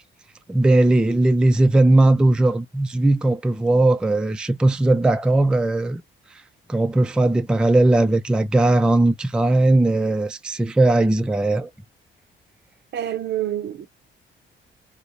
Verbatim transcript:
Ben, les, les, les événements d'aujourd'hui qu'on peut voir, euh, je ne sais pas si vous êtes d'accord, euh, qu'on peut faire des parallèles avec la guerre en Ukraine, euh, ce qui s'est fait à Israël. Euh,